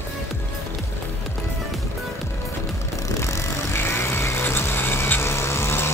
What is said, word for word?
(no speech)